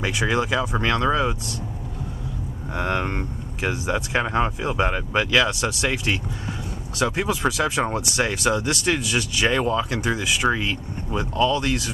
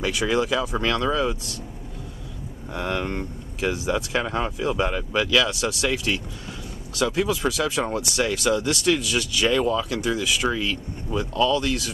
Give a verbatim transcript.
make sure you look out for me on the roads. Um, because that's kind of how I feel about it. But yeah, so safety. So people's perception on what's safe. So this dude's just jaywalking through the street with all these